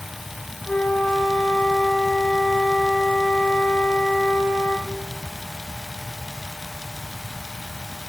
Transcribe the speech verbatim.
(no speech)